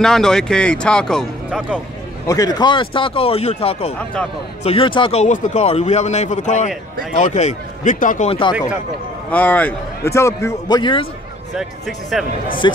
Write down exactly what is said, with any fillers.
Nando, aka Taco. Taco. Okay, the car is Taco or you're Taco? I'm Taco. So you're Taco, what's the car? Do we have a name for the car? Not yet. Not yet. Okay, Big Taco and Taco. Big Taco. All right. Now tell us, what year is it? sixty-seven.